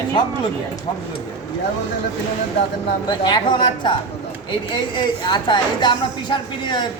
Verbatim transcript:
সবগুলো গিয়ার সবগুলো gear gear বলতে গেলে পিছনের দাঁতের নাম এখন। আচ্ছা এই এই আচ্ছা এই যে আমরা পিসার পিনি